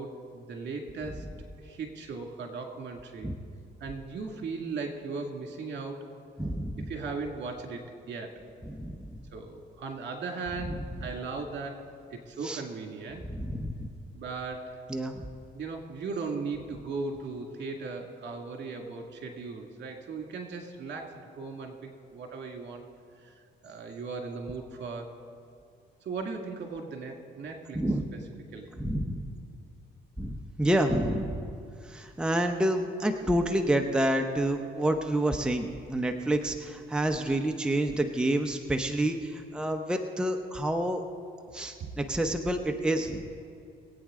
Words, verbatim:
the latest hit show or documentary, and you feel like you are missing out if you haven't watched it yet. So, on the other hand, I love that it's so convenient, but Yeah. you know, you don't need to go to theater or worry about schedules, right? So you can just relax at home and pick whatever you want, uh, you are in the mood for. So, what do you think about the net Netflix specifically? Yeah. And uh, I totally get that uh, what you were saying. Netflix has really changed the game, especially uh, with uh, how accessible it is.